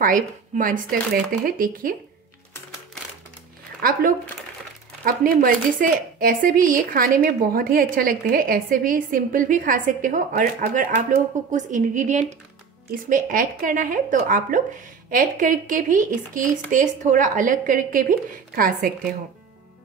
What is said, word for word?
Five months तक रहते हैं। देखिए आप लोग अपने मर्जी से ऐसे भी ये खाने में बहुत ही अच्छा लगते हैं, ऐसे भी सिंपल भी खा सकते हो। और अगर आप लोगों को कुछ इंग्रेडिएंट इसमें ऐड करना है तो आप लोग ऐड करके भी इसकी टेस्ट थोड़ा अलग करके भी खा सकते हो।